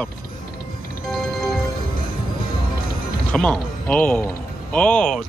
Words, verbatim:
Come on. Oh. Oh.